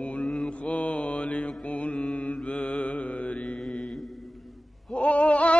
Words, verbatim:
الخالق الباري هو